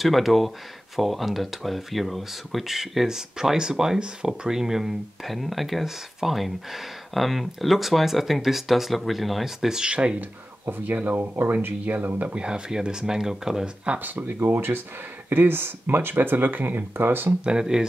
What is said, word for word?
to my door for under twelve euros, which is price-wise for premium pen, I guess, fine. Um, looks-wise, I think this does look really nice. This shade of yellow, orangey yellow that we have here, this mango color, is absolutely gorgeous. It is much better looking in person than it is